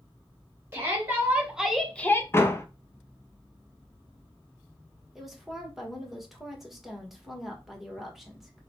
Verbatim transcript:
Ten dollars? Are you kidding? It was formed by one of those torrents of stones flung out by the eruptions.